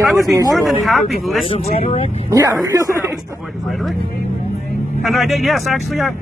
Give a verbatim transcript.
I would be more than happy to listen to you. Yeah, really. Point of rhetoric. And I did, yes, actually, I.